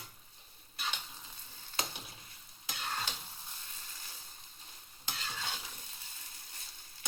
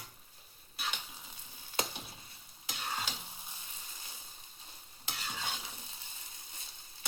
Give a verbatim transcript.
(no speech)